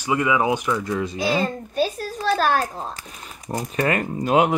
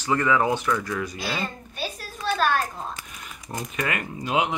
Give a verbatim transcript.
Look at that All-Star jersey, and eh? this is what I got. Okay. Well, let's